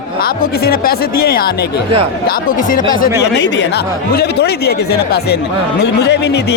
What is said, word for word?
आपको किसी ने पैसे दिए यहाँ आने के? आपको किसी ने पैसे दिए? नहीं दिए ना, मुझे भी थोड़ी दिए किसी ने पैसे, मुझे भी नहीं दिए।